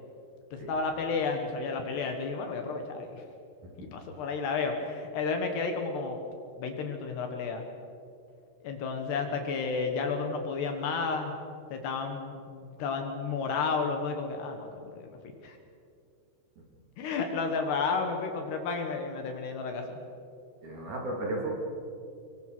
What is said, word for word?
Entonces estaba la pelea, yo sabía la pelea, entonces dije, bueno, voy a aprovechar y paso por ahí y la veo. Entonces me quedé ahí como, como veinte minutos viendo la pelea. Entonces hasta que ya los dos no podían más, estaban, estaban morados los dos, y como que, ah, no, me fui. Los separaron, me fui, compré pan y me, me terminé yendo a la casa. Ah, pero peleó fue.